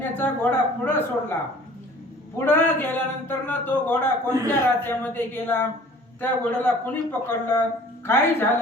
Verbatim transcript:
त्याचा घोडा पुढे सोडला. पुढे गेल्यानंतर ना तो घोडा कोणत्या राज्यामध्ये गेला, त्या घोड्याला कुणी पकडलं, काय झालं